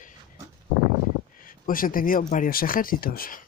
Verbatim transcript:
pues he tenido varios ejércitos.